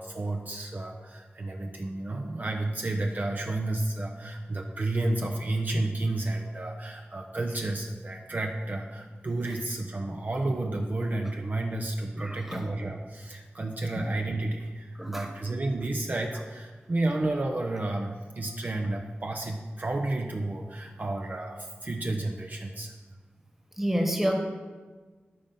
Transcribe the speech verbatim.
forts uh, and everything. You know, I would say that uh, showing us uh, the brilliance of ancient kings and uh, uh, cultures that attract uh, tourists from all over the world and remind us to protect our uh, cultural identity. By preserving these sites, we honor our uh, history and uh, pass it proudly to our uh, future generations. Yes, you're